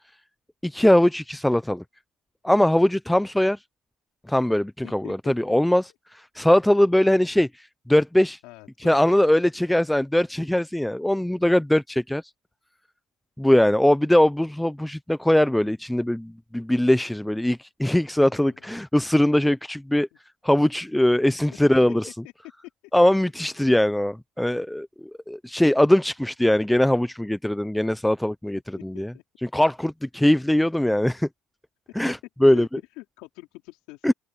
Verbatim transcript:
iki havuç, iki salatalık. Ama havucu tam soyar. Tam böyle bütün kabukları. Tabii olmaz. Salatalığı böyle hani şey dört beş Evet. anladın öyle çekersen hani dört çekersin ya. Onu mutlaka dört çeker. Bu yani. O bir de o buz poşetine koyar böyle. İçinde böyle bir birleşir böyle. İlk ilk salatalık ısırında şöyle küçük bir havuç e, esintileri alırsın. Ama müthiştir yani o. Hani, şey adım çıkmıştı yani. Gene havuç mu getirdin? Gene salatalık mı getirdin diye. Çünkü kart kurttu. Keyifle yiyordum yani. Böyle bir. Katır kutur ses.